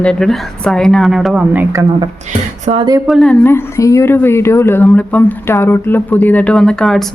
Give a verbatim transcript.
ഒരു സൈനാണ് ഇവിടെ വന്നേക്കുന്നത്. സോ അതേപോലെ തന്നെ ഈ ഒരു വീഡിയോയിൽ നമ്മളിപ്പം ടാരോട്ടിൽ പുതിയതായിട്ട് വന്ന കാർഡ്സ്